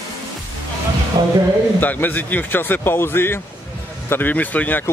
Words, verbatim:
Okay. Tak mezi tím v čase pauzy tady vymysleli nějakou